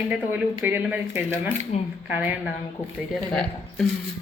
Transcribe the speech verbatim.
അതിന്റെ തോല് ഉപ്പേരിയെല്ലാം വെക്കില്ലമ്മ കളയണ്ട, നമുക്ക് ഉപ്പേരി